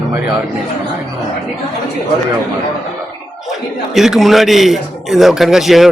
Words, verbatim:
இந்த மாதிரி ஆர்கனைஸ் பண்ணால் இன்னும் உபயோகமாக இருக்கும். இதுக்கு முன்னாடி இந்த கண்காட்சி